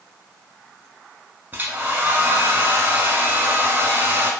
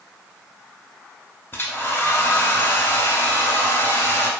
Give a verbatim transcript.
(no speech)